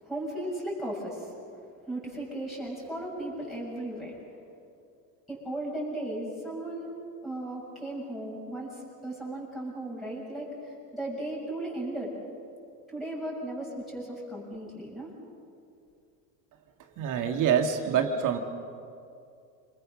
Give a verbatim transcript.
Home feels like office. Notifications follow people everywhere. In olden days, someone uh, came home. Once uh, someone come home, right? Like the day truly ended. Today, work never switches off completely, no? Uh, yes, but from